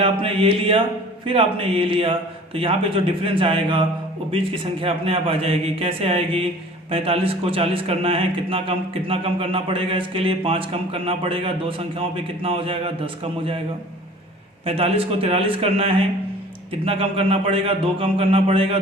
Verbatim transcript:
आपने ये लिया फिर आपने ये लिया, तो यहाँ पे जो डिफरेंस आएगा वो बीच की संख्या अपने आप आ जाएगी। कैसे आएगी? पैंतालीस को चालीस करना है, कितना कम कितना कम करना पड़ेगा? इसके लिए पाँच कम करना पड़ेगा। दो संख्याओं पे कितना हो जाएगा? दस कम हो जाएगा। पैंतालीस को तिरालीस करना है, कितना कम करना पड़ेगा? दो कम करना पड़ेगा।